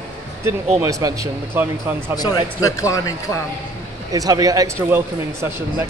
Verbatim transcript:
Didn't almost mention the Climbing Clan's having Sorry, an extra... the Climbing Clan. is having an extra welcoming session next